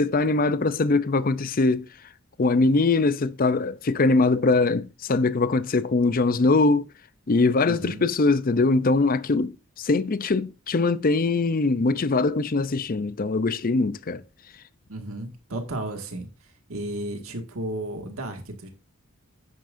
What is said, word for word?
Você tá animado para saber o que vai acontecer com a menina, você tá, fica animado para saber o que vai acontecer com o Jon Snow e várias outras Uhum. pessoas, entendeu? Então aquilo sempre te, te mantém motivado a continuar assistindo. Então eu gostei muito, cara. Uhum. Total, assim. E, tipo, Dark, tu